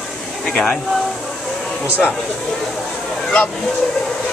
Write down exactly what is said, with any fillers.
Hey guy. What's that? Rum.